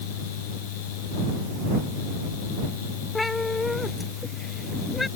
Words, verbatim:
(no speech)